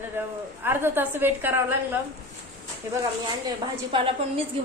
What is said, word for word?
अर्धा तास वेट करावं लागलं. हे बघा मी आणले भाजीपाला पण मीच घेऊन